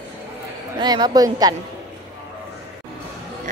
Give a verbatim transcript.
นี่มาเบิ่งกัน